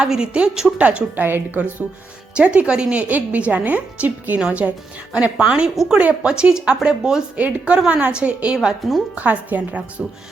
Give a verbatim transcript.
આવી રીતે છૂટા છૂટા એડ કરશું, જેથી કરીને એકબીજાને ચીપકી ન જાય. અને પાણી ઉકળે પછી જ આપણે બોલ્સ એડ કરવાના છે એ વાતનું ખાસ ધ્યાન રાખશું.